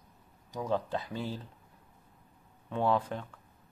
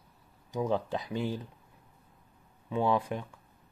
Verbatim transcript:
نضغط تحميل، موافق.